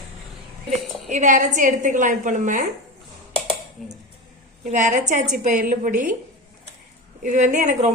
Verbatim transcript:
இதை அரைச்சி எடுத்துக்கலாம். இப்ப நம்ம இதை அரைச்சாச்சு. இப்ப எள்ளுப்பொடி இது வந்து எனக்கு ரொம்ப